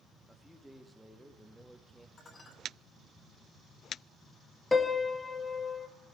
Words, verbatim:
A few days later, the miller came.